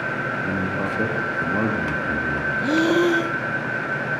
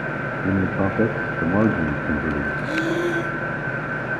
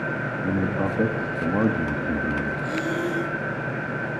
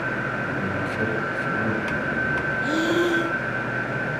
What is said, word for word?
In the profit, the margin can be